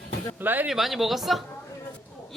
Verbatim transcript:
라엘이 많이 먹었어?